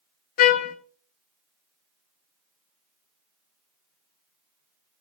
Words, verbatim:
(no speech)